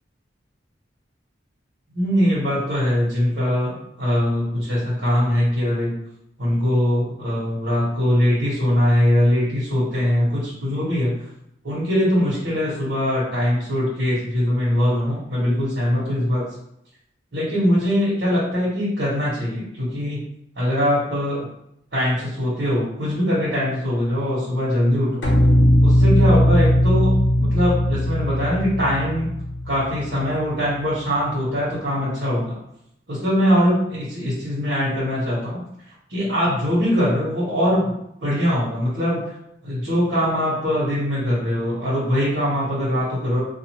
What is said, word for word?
हुँ, ये बात तो है जिनका अ, कुछ ऐसा काम है कि अरे उनको अ, रात को लेट ही सोना है या लेट ही सोते हैं या कुछ जो भी है, उनके लिए तो मुश्किल है सुबह टाइम से उठ के ये सब चीज़ों में इन्वॉल्व होना। मैं बिल्कुल सहमत हूँ इस बात से। लेकिन मुझे क्या लगता है कि करना चाहिए, क्योंकि अगर आप टाइम से सोते हो, कुछ भी करके टाइम से सो जाओ और सुबह जल्दी उठो, उससे क्या होगा, एक तो मतलब जैसे मैंने बताया ना कि टाइम काफी समय वो टाइम बहुत शांत होता है तो काम अच्छा होगा। उसके बाद मैं और इस इस चीज में ऐड करना चाहता हूँ कि आप जो भी कर रहे हो वो और बढ़िया होगा। मतलब जो काम आप दिन में कर रहे हो और वही काम आप अगर रात को करो